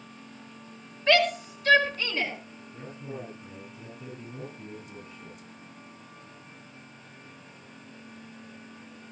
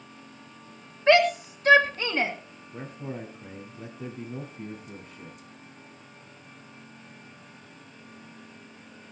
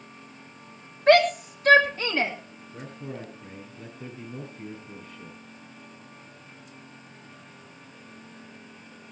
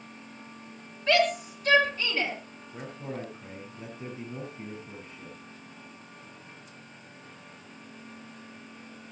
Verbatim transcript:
Mister Penis! Wherefore I pray, let there be no fear for a ship.